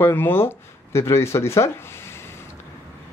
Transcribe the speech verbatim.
el modo de previsualizar.